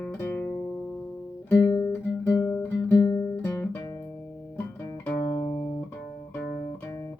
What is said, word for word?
(no speech)